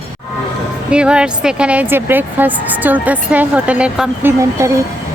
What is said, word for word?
viewers, এখানে যে breakfast চলতেছে হোটেলের কমপ্লিমেন্টারি